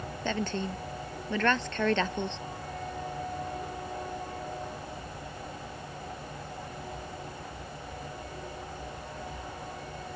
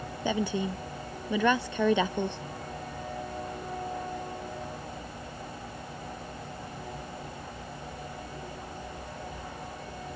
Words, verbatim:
seventeen. Madras curried apples.